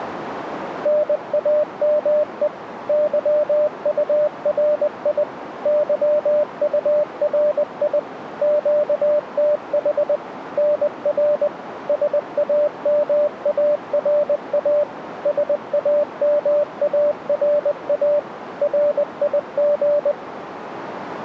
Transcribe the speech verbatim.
(no speech)